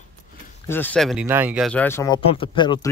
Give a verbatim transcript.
This is a seventy-nine, you guys, right? So I'm gonna pump the pedal three